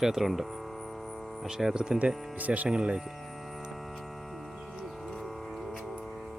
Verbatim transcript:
ക്ഷേത്രമുണ്ട്. ആ ക്ഷേത്രത്തിൻ്റെ വിശേഷങ്ങളിലേക്ക്